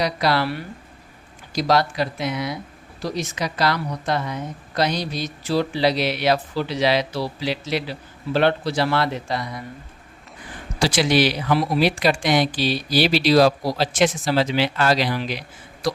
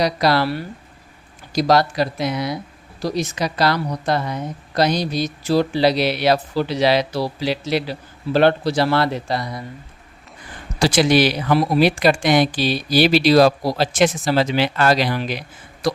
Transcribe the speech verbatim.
का काम की बात करते हैं तो इसका काम होता है कहीं भी चोट लगे या फूट जाए तो प्लेटलेट ब्लड को जमा देता है। तो चलिए हम उम्मीद करते हैं कि ये वीडियो आपको अच्छे से समझ में आ गए होंगे। तो